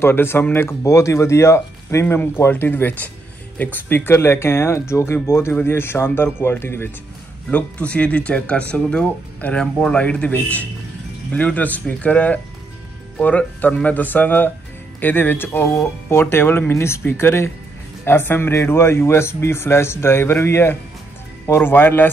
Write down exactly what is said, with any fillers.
ਤੁਹਾਡੇ ਸਾਹਮਣੇ ਇੱਕ ਬਹੁਤ ਹੀ ਵਧੀਆ ਪ੍ਰੀਮੀਅਮ ਕੁਆਲਿਟੀ ਦੇ ਵਿੱਚ ਇੱਕ ਸਪੀਕਰ ਲੈ ਕੇ ਆਇਆ ਜੋ ਕਿ ਬਹੁਤ ਹੀ ਵਧੀਆ ਸ਼ਾਨਦਾਰ ਕੁਆਲਿਟੀ ਦੇ ਵਿੱਚ ਲੁੱਕ ਤੁਸੀਂ ਇਹਦੀ ਚੈੱਕ ਕਰ ਸਕਦੇ ਹੋ। ਰੈਂਬੋ ਲਾਈਟ ਦੇ ਵਿੱਚ ਬਲੂਟੂਥ ਸਪੀਕਰ ਹੈ ਔਰ ਤੁਹਾਨੂੰ ਮੈਂ ਦੱਸਾਂਗਾ ਇਹਦੇ ਵਿੱਚ ਉਹ ਪੋਰਟੇਬਲ ਮਿਨੀ ਸਪੀਕਰ ਹੈ, F M radio, U S B flash driver ਵੀ ਹੈ और वायरलैस